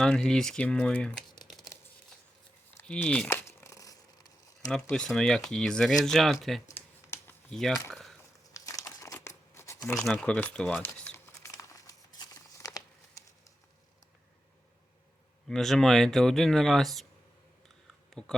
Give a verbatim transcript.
на англійській мові. І написано, як її заряджати, як можна користуватись. Нажимаєте один раз,